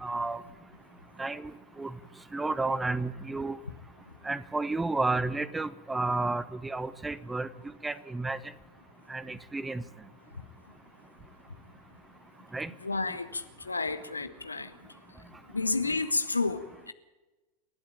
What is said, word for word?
uh, time would slow down, and you and for you uh, relative uh, to the outside world, you can imagine and experience them, right? Right, right, right, right. Basically, it's true.